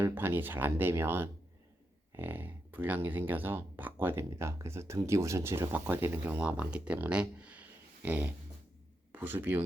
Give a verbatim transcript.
판이 잘 안되면 예, 불량이 생겨서 바꿔야 됩니다. 그래서 등기 우선치를 바꿔야 되는 경우가 많기 때문에 예, 보수 비용